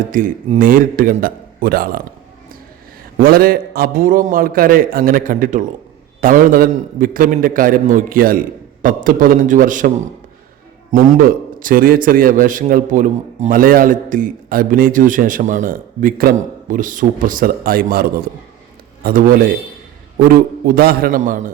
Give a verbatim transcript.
നേരിട്ട് കണ്ട ഒരാളാണ്. വളരെ അപൂർവം ആൾക്കാരെ അങ്ങനെ കണ്ടിട്ടുള്ളൂ. തമിഴ് നടൻ വിക്രമിൻ്റെ കാര്യം നോക്കിയാൽ പത്ത് പതിനഞ്ച് വർഷം മുമ്പ് ചെറിയ ചെറിയ വേഷങ്ങൾ പോലും മലയാളത്തിൽ അഭിനയിച്ചതിനു ശേഷമാണ് വിക്രം ഒരു സൂപ്പർ സ്റ്റാർ ആയി മാറുന്നത്. അതുപോലെ ഒരു ഉദാഹരണമാണ്